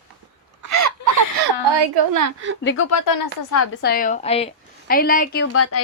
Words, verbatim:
Oh, ikaw na. Di ko pa to nasasabi sa'yo. I, I like you but I